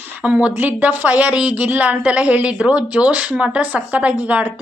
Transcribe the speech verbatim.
ಮೊದಲಿದ್ದ fire ಈಗಿಲ್ಲ ಅಂತೆಲ್ಲ ಹೇಳಿದರು. ಜೋಶ್ ಮಾತ್ರ ಸಖತ್ತಾಗಿ ಈಗ ಆಡ್ತಿದ್ದಾರೆ.